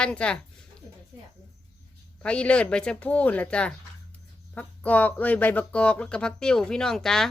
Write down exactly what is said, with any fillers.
อันจ้ะผักอีเลิศใบชะพูนละจ้ะผักกอกเอ้ยใบบักกอกแล้วก็ผักติ้วพี่น้องจ้า